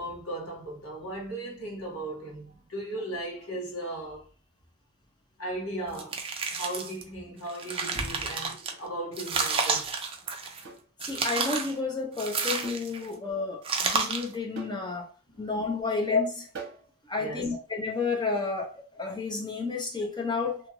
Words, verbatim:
About Gautam Buddha. What do you think about him? Do you like his uh, idea, how he think, how he believe, and about his message? See, I know he was a person who uh, believed in uh, non-violence. I think Yes. whenever uh, uh, his name is taken out,